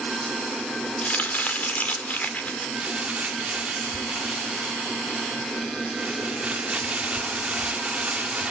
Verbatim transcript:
(no speech)